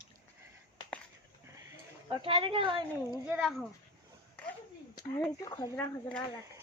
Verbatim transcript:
ওটা দেখে হয়নি, নিজে দেখো। একটু খজরা খজরা লাগছে।